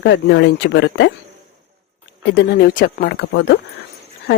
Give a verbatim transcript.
ಹದಿನೇಳು ಇಂಚು ಬರುತ್ತೆ. ಇದನ್ನ ನೀವು ಚೆಕ್ ಮಾಡ್ಕೋಬಹುದು.